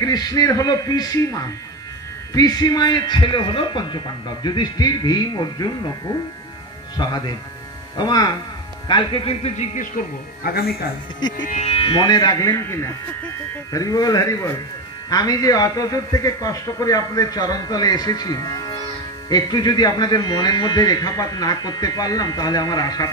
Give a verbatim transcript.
কৃষ্ণের হলো পিসিমা, পিসিমায়ের ছেলে হলো পঞ্চপাণ্ডব, যুধিষ্ঠির, ভীম, অর্জুন, নকুল, সহদেব। ওমা কালকে কিন্তু জিজ্ঞেস করবো, আগামীকাল মনে রাখলেন কিনা? হরি বল হরি বল। আমি যে অত দূর থেকে কষ্ট করে আপনাদের চরণতলে এসেছি, একটু যদি আপনাদের মনের মধ্যে রেখাপাত না করতে পারলাম তাহলে আমার আশাটা